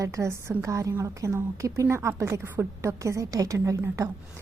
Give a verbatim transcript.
ഡ്രസ്സും കാര്യങ്ങളൊക്കെ നോക്കി പിന്നെ അപ്പോഴത്തേക്ക് ഫുഡൊക്കെ സെറ്റ് ആയിട്ടുണ്ടായിരുന്നു കേട്ടോ.